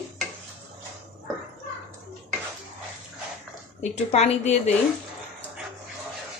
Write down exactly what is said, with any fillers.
একটু পানি দিয়ে দেই।